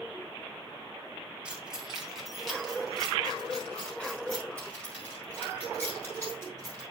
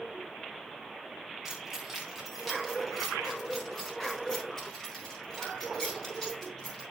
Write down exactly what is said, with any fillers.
(no speech)